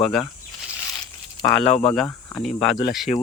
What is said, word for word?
बघा, पालाव बघा आणि बाजूला शेव